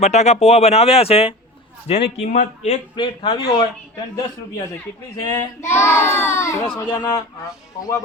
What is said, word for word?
બટાકા પૌવા બનાવ્યા છે જેની કિંમત એક પ્લેટ ખાવી હોય તો દસ રૂપિયા છે. કેટલી છે? સરસ મજાના પૌવા